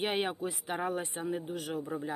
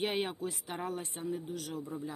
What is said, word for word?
Я якось старалася не дуже обробляти.